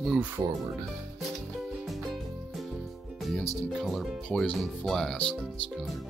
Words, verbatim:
Move forward. The Instant Color Poison Flask. It's got